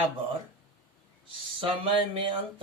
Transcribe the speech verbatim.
बराबर समय में अंतर।